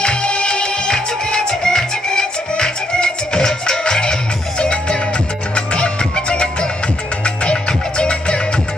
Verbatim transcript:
(no speech)